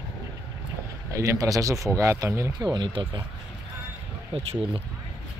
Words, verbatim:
Ahí tienen para hacer su fogata. Miren qué bonito acá. Está chulo.